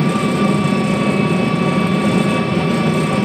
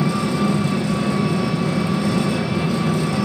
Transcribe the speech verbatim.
(no speech)